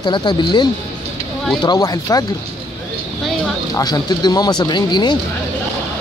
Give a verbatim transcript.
تلاتة بالليل وتروح الفجر عشان تدي ماما سبعين جنيه.